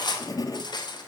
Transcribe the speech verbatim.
(no speech)